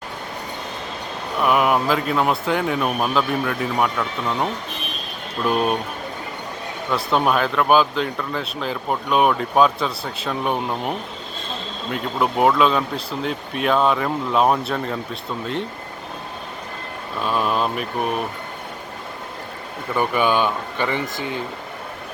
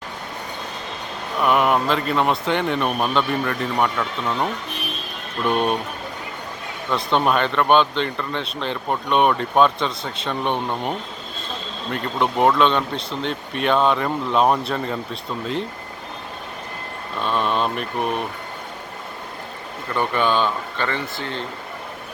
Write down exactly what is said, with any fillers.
అందరికీ నమస్తే. నేను మంద భీమరెడ్డిని మాట్లాడుతున్నాను. ఇప్పుడు ప్రస్తుతం హైదరాబాద్ ఇంటర్నేషనల్ ఎయిర్పోర్ట్లో డిపార్చర్ సెక్షన్లో ఉన్నాము. మీకు ఇప్పుడు బోర్డులో కనిపిస్తుంది పిఆర్ఎం లాంజ్ అని కనిపిస్తుంది. మీకు ఇక్కడ ఒక కరెన్సీ